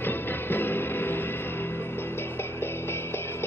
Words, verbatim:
(no speech)